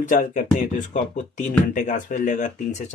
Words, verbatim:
charge करते हैं तो इसको आपको तीन घंटे के आसपास लगेगा, तीन से